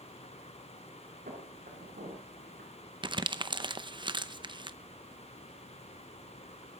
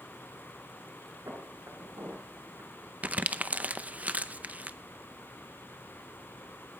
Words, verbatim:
(no speech)